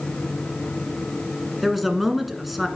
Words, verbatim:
There was a moment of silence.